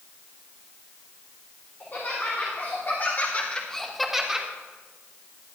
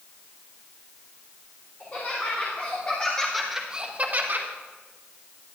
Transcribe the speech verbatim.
(no speech)